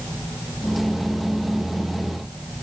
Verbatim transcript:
(no speech)